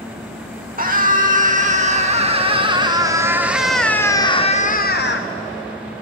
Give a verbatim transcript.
(no speech)